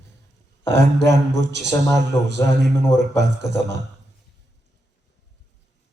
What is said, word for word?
አንዳንዶች እሰማለሁ ዛኔ የምኖርባት ከተማ